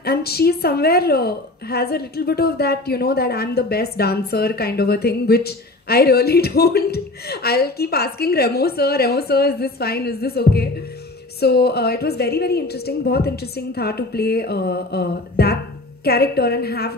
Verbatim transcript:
And she somewhere uh, has a little bit of that, you know, that I'm the best dancer kind of a thing, which I really don't. I'll keep asking Remo sir, Remo sir, is this fine? Is this okay? So uh, it was very, very interesting. बहुत interesting था to play uh, uh, that character and have